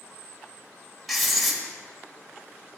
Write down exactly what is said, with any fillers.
(no speech)